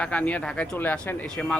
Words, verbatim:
টাকা নিয়ে ঢাকায় চলে আসেন, এসে মাল